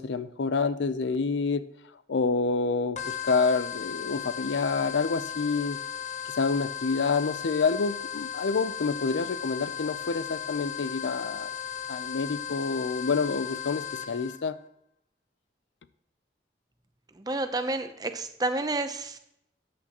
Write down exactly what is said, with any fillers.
sería mejor antes de ir, o buscar, eh, un familiar, algo así, quizá una actividad, no sé, algo mm, algo que me podrías recomendar que no fuera exactamente ir a al médico, o bueno, o buscar un especialista. Bueno, también ex también es